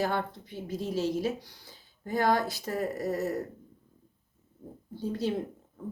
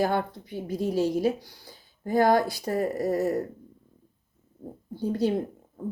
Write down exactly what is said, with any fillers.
harfli biriyle ilgili veya işte e, ne bileyim